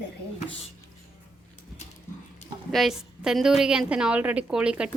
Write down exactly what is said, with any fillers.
guys ತಂದೂರಿಗೆ ಅಂತ ನಾನು already ಕೋಳಿ ಕಟ್